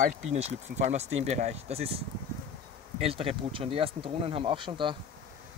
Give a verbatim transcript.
Waldbienen schlüpfen, vor allem aus dem Bereich. Das ist ältere Brut schon. Die ersten Drohnen haben auch schon da